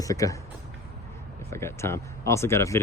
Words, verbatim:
if I got, if I got time. I also got a video